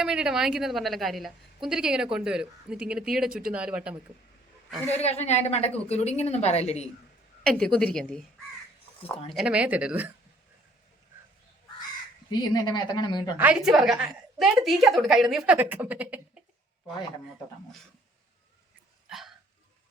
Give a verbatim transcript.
വേണ്ടിയിട്ട് വാങ്ങിക്കുന്നത് പറഞ്ഞാലും കാര്യമില്ല. കുന്തിരിക്ക ഇങ്ങനെ കൊണ്ടുവരും, എന്നിട്ട് ഇങ്ങനെ തീയുടെ ചുറ്റും നാല് വട്ടം വെക്കും. അങ്ങനെ ഒരു കഷ്ണം ഞാൻ എന്റെ മണ്ടക്ക് വെക്കൂലൂടി, ഇങ്ങനൊന്നും പറയല്ലടി. എന്തേ കുന്തിരിക്ക എന്തേ എന്റെ മേത്തിടരുത്. തീ ഇന്ന് എന്റെ മേത്തങ്ങനെ വീണ്ടുണ്ട്. അരിച്ചു പറ തീക്കകത്തോട്ട് കൈ നീ പറക്കമ്മേ.